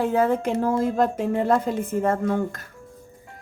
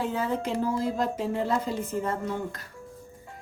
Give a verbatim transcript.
la idea de que no iba a tener la felicidad nunca.